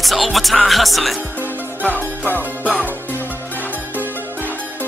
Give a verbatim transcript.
to overtime hustling. Bow, bow, bow.